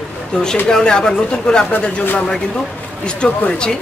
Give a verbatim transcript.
তো সেই কারণে আবার নতুন করে আপনাদের জন্য আমরা কিন্তু স্টক করেছি।